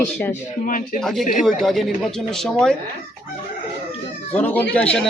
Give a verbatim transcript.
বিশ্বাস আগে কি হইতো, আগে নির্বাচনের সময় জনগণকে এসে